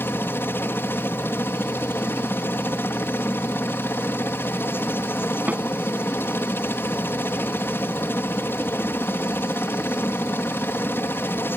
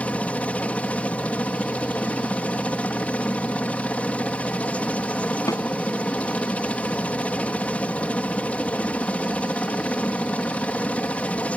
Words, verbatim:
(no speech)